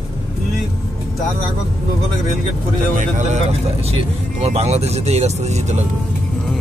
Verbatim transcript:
তার আগত রেলগেট করে যাবো তোমার বাংলাদেশ যেতে এই রাস্তা দিয়ে যেতে লাগবে।